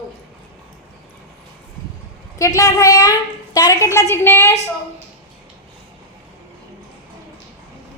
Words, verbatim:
કેટલા થયા તારે? કેટલા જિગ્નેશ?